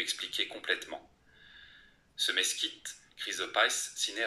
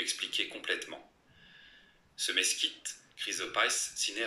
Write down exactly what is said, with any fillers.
expliqué complètement. Ce mesquite, Chrysopis cinerea